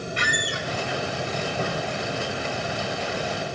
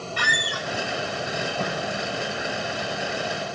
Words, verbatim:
(no speech)